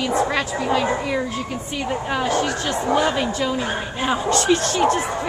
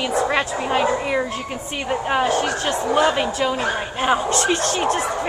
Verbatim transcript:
and scratch behind her ears. You can see that uh, she's just loving Joni right now. She, she just